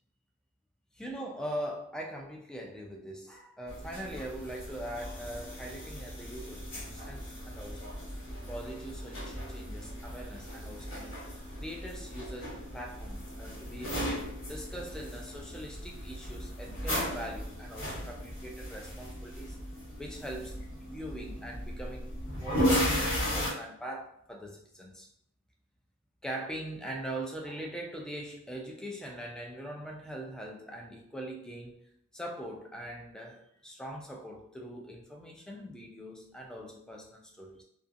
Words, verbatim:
You know, uh, I completely agree with this. Uh, finally, I would like to add uh, highlighting at the youth instant and also positive solution changes, awareness, and also creators user platform uh, to be discussed in the socialistic issues, ethical value, and also communicated responsibilities, which helps viewing and becoming more and path for the citizens. Capping and also related to the edu- education and environment health health and equally gain support and uh, strong support through information videos and also personal stories.